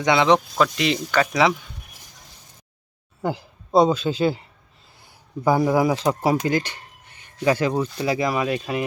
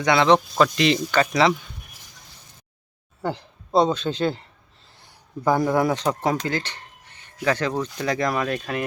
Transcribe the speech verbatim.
জানাবো কটি কাটলাম। অবশেষে বান্না রান্না সব কমপ্লিট। গাছে বুঝতে লাগে আমার এখানে